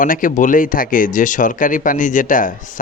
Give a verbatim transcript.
অনেকে বলেই থাকে যে সরকারি পানি যেটা